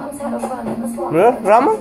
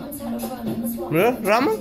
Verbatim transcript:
Huh? Rama?